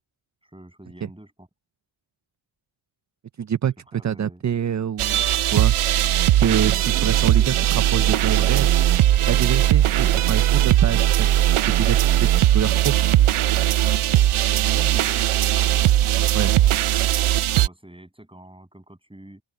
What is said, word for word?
Je choisis OK. M deux, je pense. Et tu dis pas que Je tu peux préférerais t'adapter, heu, ou quoi? Que si tu restes en Ligue un, tu te rapproches de ton rêve. La vérité, c'est enfin, il faut ne pas être c'est déjà des footballeurs pro. Ouais. Moi, c'est tu sais, quand comme quand tu